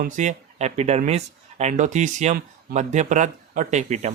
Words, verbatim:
कौन सी है? Epidermis, endothecium, मध्यपरत और टेपिटम।